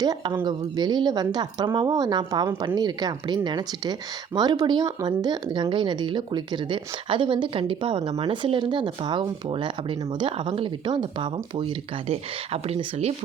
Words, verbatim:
விட்டு அவங்க வெளியில் வந்து அப்புறமாவும் நான் பாவம் பண்ணியிருக்கேன் அப்படின்னு நினச்சிட்டு மறுபடியும் வந்து கங்கை நதியில் குளிக்கிறது, அது வந்து கண்டிப்பாக அவங்க மனசுலேருந்து அந்த பாவம் போகல அப்படின்னும் போது அவங்கள விட்டும் அந்த பாவம் போயிருக்காது அப்படின்னு சொல்லி